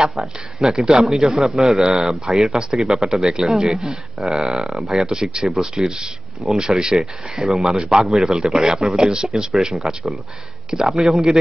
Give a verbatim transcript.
Suffer না। কিন্তু আপনি যখন আপনার ভাইয়ের কাছ থেকে ব্যাপারটা দেখলেন যে ভাইয়া তো শিখছে ব্রুসলির অনুসারী সে এবং মানুষ বাঘ মেরে ফেলতে পারে, আপনার প্রতি ইন্সপিরেশন কাজ করলো, কিন্তু আপনি যখন গিয়ে